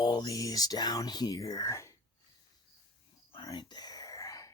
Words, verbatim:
all these down here, right there.